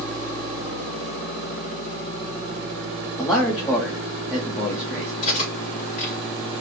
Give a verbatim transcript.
A large horde, said the boys gravely.